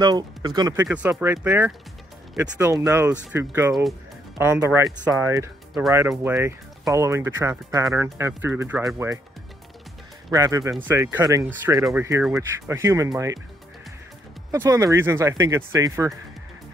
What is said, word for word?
Though is going to pick us up right there, it still knows to go on the right side, the right of way, following the traffic pattern and through the driveway, rather than say cutting straight over here, which a human might. That's one of the reasons I think it's safer